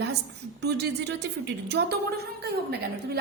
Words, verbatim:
last two digit হচ্ছে fifty two, যত বড় সংখ্যাই হোক না কেন তুমি